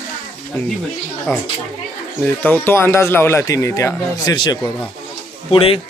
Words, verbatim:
हां तो तो अंदाज लावला तिने त्या शीर्षकवर. हां पुढे